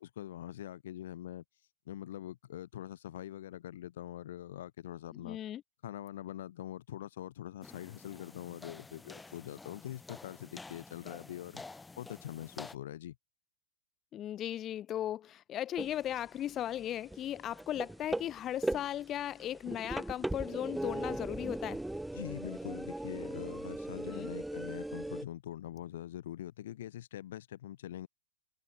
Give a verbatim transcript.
उसके बाद वहाँ से आके जो है मैं अ, मतलब क थोड़ा-सा सफाई वगैरह कर लेता हूँ और आके थोड़ा-सा अपना हुँ। खाना-वाना बनाता हूँ और थोड़ा-सा और थोड़ा-सा साइड हसल करता हूँ और फिर जो है सो जाता हूँ। तो इस प्रकार से देखिए चल रहा है अभी और बहुत अच्छा महसूस हो रहा है। जी। उम, जी, जी। तो अच्छा ये बताइए आखिरी सवाल ये है कि आपको लगता है कि हर साल क्या एक नया कम्फ़र्ट ज़ोन तोड़ना ज़रूरी होता है? जी, बिल्कुल देखिए अ, हर साल जो है हुँ। ना एक नया कम्फ़र्ट ज़ोन तोड़ना बहुत ज़्यादा ज़रूरी होता है क्योंकि ऐसे स्टेप बाय स्टेप हम चलेंगे